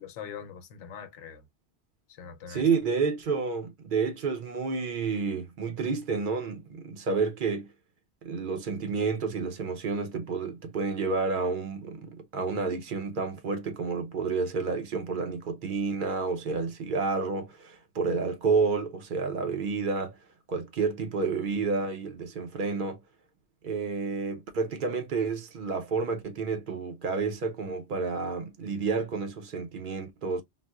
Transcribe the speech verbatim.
lo estaba llevando bastante mal, creo, siendo Sí, honesto. de hecho, de hecho es muy, muy triste, ¿no? Saber que los sentimientos y las emociones te, pod- te pueden llevar a un, a una adicción tan fuerte como lo podría ser la adicción por la nicotina, o sea, el cigarro, por el alcohol, o sea, la bebida, cualquier tipo de bebida y el desenfreno. Eh, prácticamente es la forma que tiene tu cabeza como para lidiar con esos sentimientos